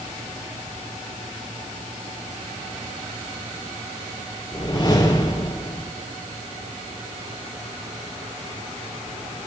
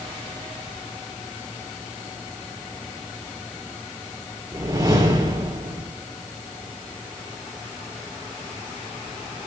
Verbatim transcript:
(no speech)